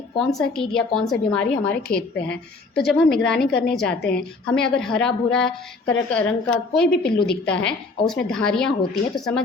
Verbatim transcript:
कौन सा कीट या कौन सा बीमारी हमारे खेत पे है। तो जब हम निगरानी करने जाते हैं, हमें अगर हरा भूरा कलर का रंग का कोई भी पिल्लू दिखता है और उसमें धारियाँ होती हैं तो समझ